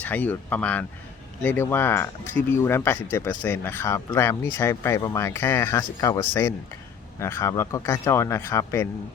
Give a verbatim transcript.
ใช้อยู่ประมาณเรียกได้ว่า ซี พี ยู นั้น แปดสิบเจ็ดเปอร์เซ็นต์ นะครับ แรม นี่ใช้ไปประมาณแค่ ห้าสิบเก้าเปอร์เซ็นต์ นะครับแล้วก็การ์ดจอนะครับเป็น